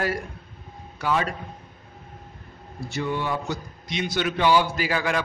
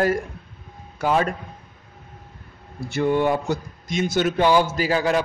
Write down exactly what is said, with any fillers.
card जो आपको तीन सौ रुपया ऑफ देगा अगर आप